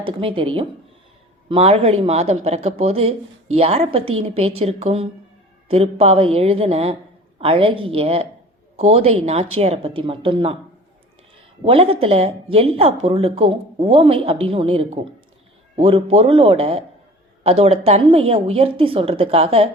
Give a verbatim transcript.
எல்லாத்துக்குமே தெரியும். மார்கழி மாதம் பிறக்கப்போது யாரை பற்றின்னு பேச்சிருக்கும்? திருப்பாவை எழுதின அழகிய கோதை நாச்சியாரை பற்றி மட்டும்தான். உலகத்தில் எல்லா பொருளுக்கும் உவமை அப்படின்னு ஒன்று இருக்கும். ஒரு பொருளோட அதோட தன்மையை உயர்த்தி சொல்றதுக்காக